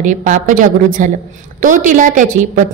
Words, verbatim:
पाप जागृत झालं. तो तिला त्याची पत्नी